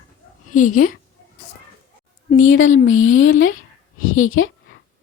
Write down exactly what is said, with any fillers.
ಹೀಗೆ ನೀಡಲ್ ಮೇಲೆ ಹೀಗೆ